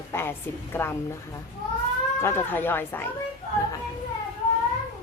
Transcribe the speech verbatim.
แปดสิบกรัมนะคะก็จะทยอยใส่นะคะ